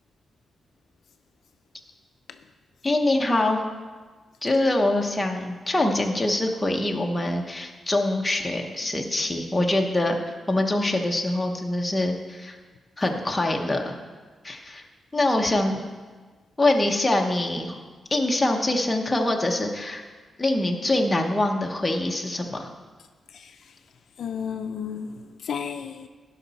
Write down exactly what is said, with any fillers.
嘿，你好，就是我想突然间就是回忆我们中学时期，我觉得我们中学的时候真的是很快乐。那我想问一下，你印象最深刻或者是令你最难忘的回忆是什么？嗯，在